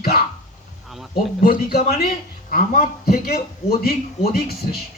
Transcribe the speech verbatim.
অভ্যধিকা মানে আমার থেকে অধিক অধিক শ্রেষ্ঠ।